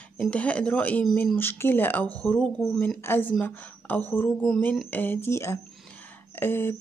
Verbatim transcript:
انتهاء الرأي من مشكلة أو خروجه من أزمة أو خروجه من ضيقة.